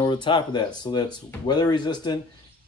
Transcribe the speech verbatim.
over the top of that, so that's weather resistant